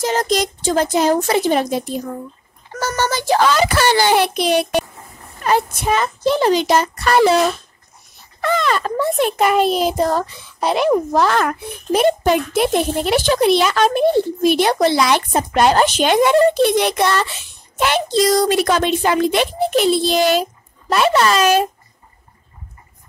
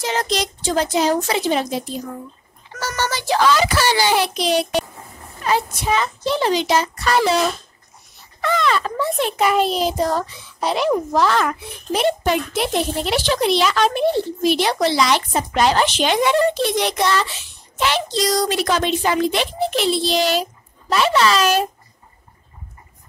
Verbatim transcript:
चलो केक जो बचा है वो फ्रिज में रख देती हूँ। मम्मा मुझे और खाना है केक। अच्छा ये लो बेटा खा लो। आ मज़े का है ये तो। अरे वाह, मेरे बर्थडे देखने के लिए शुक्रिया और मेरी वीडियो को लाइक सब्सक्राइब और शेयर ज़रूर कीजिएगा। थैंक यू मेरी कॉमेडी फैमिली देखने के लिए। Bye bye.